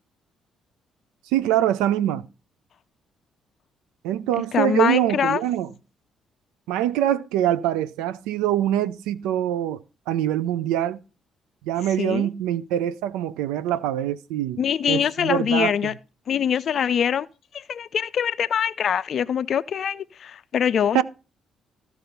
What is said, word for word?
Sí, claro, esa misma. Está Entonces yo digo como que, Minecraft. bueno, Minecraft, que al parecer ha sido un éxito a nivel mundial, ya me dio, Sí. me interesa como que verla para ver si Mis niños es se las verdad. vieron, yo- mis niños se la vieron y dicen, tienes que verte Minecraft. Y yo como que, ok, pero yo